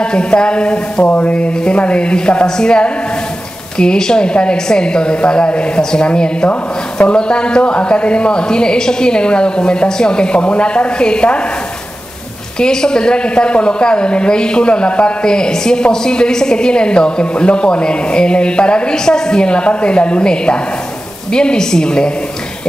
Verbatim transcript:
que están por el tema de discapacidad, que ellos están exentos de pagar el estacionamiento. Por lo tanto, acá tenemos, tiene, ellos tienen una documentación que es como una tarjeta, que eso tendrá que estar colocado en el vehículo en la parte, si es posible, dice que tienen dos, que lo ponen en el parabrisas y en la parte de la luneta, bien visible.